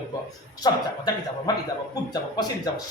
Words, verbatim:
সব যাব, জাতি যাব, মাটি যাব, পুত যাব, পশ্চিম যাব।